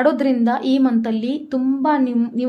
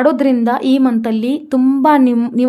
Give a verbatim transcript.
ಮಾಡೋದ್ರಿಂದ ಈ ಮಂತಲ್ಲಿ ತುಂಬಾ ನಿಮ್ ನೀವು